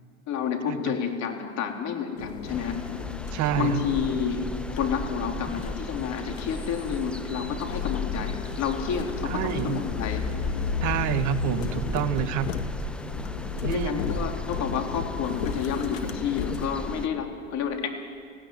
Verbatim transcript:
เราเนี่ยต้องเจอเหตุการณ์ต่างๆไม่เหมือนกันใช่ไหมครับใช่บางทีคนรักของเรากับที่ทำงานอาจจะเครียดเรื่องนึงเราก็ต้องให้กำลังใจเราเครียดเราก็ใช่ต้องให้กำลังใจใช่ครับผมถูกต้องเลยครับไม่นี่งั้นก็เท่ากับว่าครอบครัวมันก็จะย่ำอยู่กับที่แล้วก็ไม่ได้รับเขาเรียกว่าอะไร